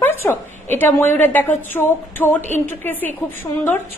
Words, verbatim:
পারছো? এটা ময়ূরের দেখো চোখ, ঠোঁট, ইন্ট্রিকেসি খুব সুন্দর,